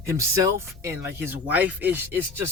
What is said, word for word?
himself and like his wife. It's, it's just